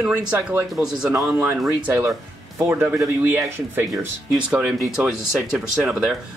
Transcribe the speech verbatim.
Ringside Collectibles is an online retailer for W W E action figures. Use code M D Toys to save ten percent over there.